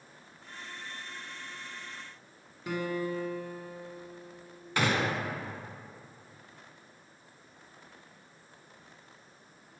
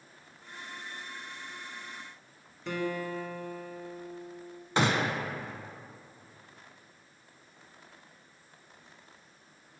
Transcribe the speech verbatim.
(no speech)